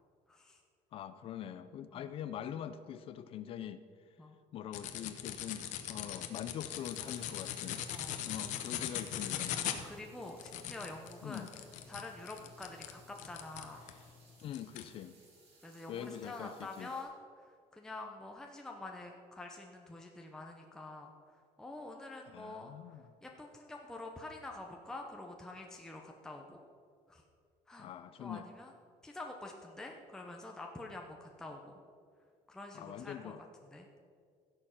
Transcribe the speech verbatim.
아, 그러네요. 그- 아니, 그냥 말로만 듣고 있어도 굉장히 어, 뭐라 그러지? 이렇게 좀, 어, 만족스러운 삶일 것 같은, 어, 어. 그런 생각이 듭니다. 그리고 심지어 영국은 음, 다른 유럽 국가들이 가깝잖아. 음, 그렇지. 그래서 영국에서 여행도 잘 갈 수 있지. 태어났다면 그냥 뭐 한 시간 만에 갈 수 있는 도시들이 많으니까 어 오늘은 뭐 아, 예쁜 풍경 보러 파리나 가볼까? 그러고 당일치기로 갔다 오고 아, 또 좋네. 아니면 피자 먹고 싶은데? 그러면서 나폴리 한번 갔다 오고 그런 아, 식으로 살 완전 것 좋아. 같은데